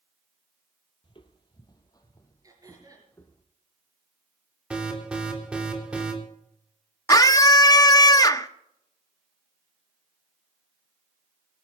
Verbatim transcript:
(no speech)